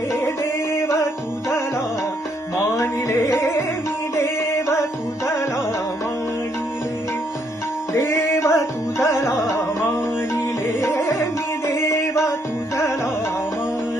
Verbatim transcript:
देव तुझला मानिले मी देव तुझला मानिले देव तुझला मानिले मी देव तुझला